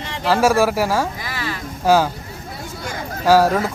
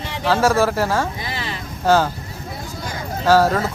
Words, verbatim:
అందరు దొరటేనా రెండు